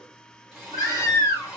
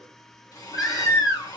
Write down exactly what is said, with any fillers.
(no speech)